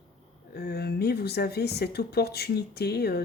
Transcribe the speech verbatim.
Euh, mais vous avez cette opportunité euh,